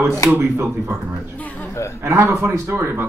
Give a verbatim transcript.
I would still be filthy fucking rich. And I have a funny story about